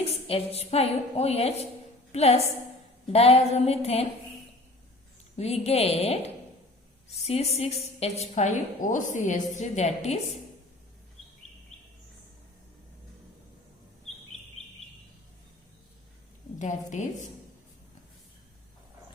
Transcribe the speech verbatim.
six H five O H plus diazomethane, we get C six H five O C H three, that is that is